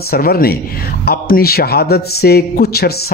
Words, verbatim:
server ने अपनी शहादत से कुछ अर्सा